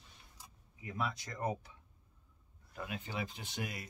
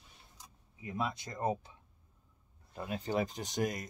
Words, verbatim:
you match it up. Don't know if you'll have to see